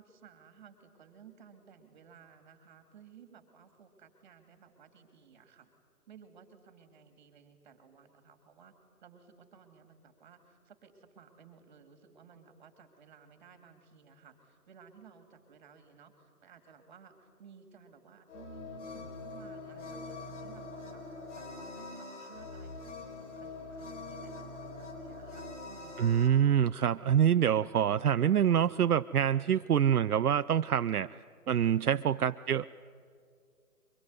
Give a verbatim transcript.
ปรึกษาค่ะเกี่ยวกับเรื่องการแบ่งเวลานะคะเพื่อให้แบบว่าโฟกัสงานได้แบบว่าดีๆอะค่ะไม่รู้ว่าจะทำยังไงดีเลยในแต่ละวันนะคะเพราะว่าเรารู้สึกว่าตอนเนี้ยมันแบบว่าสเปะสปะไปหมดเลยรู้สึกว่ามันแบบว่าจัดเวลาไม่ได้บางทีอะค่ะเวลาที่เราจัดไว้แล้วอย่างงี้เนาะมันอาจจะแบบว่ามีการแบบว่าโน้นนี่นั่นโผล่เข้ามาหรืออะไรแบบเนี้ยทำให้เราอะค่ะแบบว่าต้องแบบพลาดอะไรที่มันสำคัญๆในแต่ละวันแบบเนี้ยค่ะอืมครับอันนี้เดี๋ยวขอถามนิดหนึ่งเนาะคือแบบงานที่คุณเหมือนกับว่าต้องทำเนี่ยมันใช้โฟกัสเยอะ